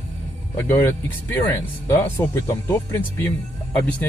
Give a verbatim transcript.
Говорят, experience, да, с опытом, то, в принципе, им объяснять